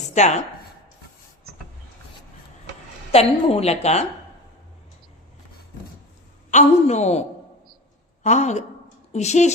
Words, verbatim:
ಇಷ್ಟ. ತನ್ಮೂಲಕ ಅವನು ಆ ವಿಶೇಷ